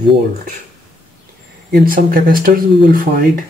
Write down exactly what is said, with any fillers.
volt. In some capacitors we will find